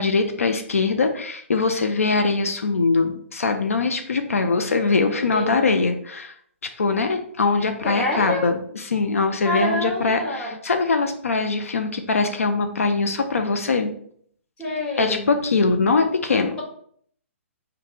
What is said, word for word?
direita pra esquerda e você vê a areia sumindo, sabe? Não é esse tipo de praia, você vê o final da areia. Tipo, né? Aonde a praia é? acaba. Sim, você vê onde a praia... Sabe aquelas praias de filme que parece que é uma prainha só pra você? Sei. É tipo aquilo, não é pequeno.